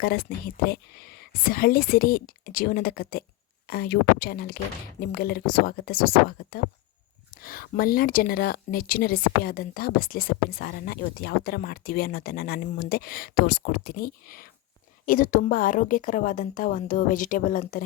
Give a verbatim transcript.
ನಮಸ್ಕಾರ ಸ್ನೇಹಿತರೆ, ಹಳ್ಳಿ ಸಿರಿ ಜೀವನದ ಕತೆ ಯೂಟ್ಯೂಬ್ ಚಾನಲ್ಗೆ ನಿಮಗೆಲ್ಲರಿಗೂ ಸ್ವಾಗತ ಸುಸ್ವಾಗತ. ಮಲೆನಾಡು ಜನರ ನೆಚ್ಚಿನ ರೆಸಿಪಿ ಆದಂತಹ ಬಸಳೆ ಸೊಪ್ಪಿನ ಸಾರನ್ನು ಇವತ್ತು ಯಾವ ಥರ ಮಾಡ್ತೀವಿ ಅನ್ನೋದನ್ನು ನಾನು ನಿಮ್ಮ ಮುಂದೆ ತೋರಿಸ್ಕೊಡ್ತೀನಿ. ಇದು ತುಂಬ ಆರೋಗ್ಯಕರವಾದಂಥ ಒಂದು ವೆಜಿಟೇಬಲ್ ಅಂತಲೇ